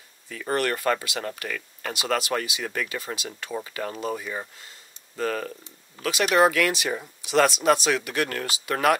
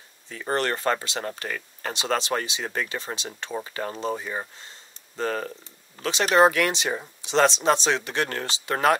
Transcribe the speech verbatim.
the earlier five percent update, and so that's why you see the big difference in torque down low here. The looks like there are gains here, so that's that's the, the good news. They're not